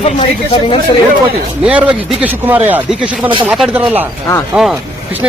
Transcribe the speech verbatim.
ನೇರವಾಗಿ D K Shivakumar D K Shivakumar ಅಂತ ಮಾತಾಡಿದಾರಲ್ಲ ಕೃಷ್ಣ